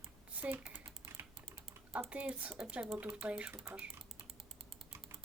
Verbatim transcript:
Cyk. A ty czego tutaj szukasz?